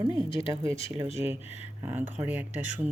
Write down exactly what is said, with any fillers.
যেটা হয়েছিল যে ঘরে একটা সুন্দর